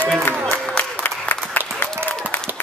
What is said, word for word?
Thank you.